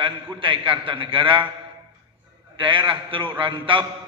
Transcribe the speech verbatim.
dan Kutai Kartanegara, daerah Teluk Rantau,